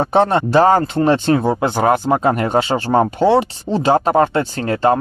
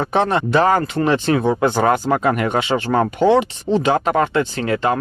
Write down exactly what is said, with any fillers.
կանը դա ընդունեցին որպես ռազմական հեղաշրջման փորձ ու դատապարտեցին այդ